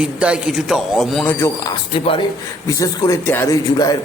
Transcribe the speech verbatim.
বিদ্যায় কিছুটা অমনোযোগ আসতে পারে, বিশেষ করে তেরোই জুলাইয়ের